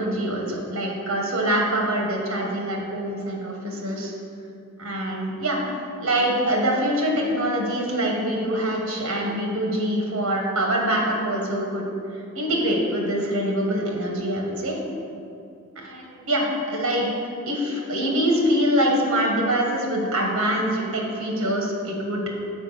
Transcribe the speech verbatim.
technology also, like uh, solar powered charging at homes and offices. And yeah, like uh, the future technologies like V two H and V two G for power backup also could integrate with this renewable energy, I would say. And yeah, like if E Vs feel like smart devices with advanced tech features, it would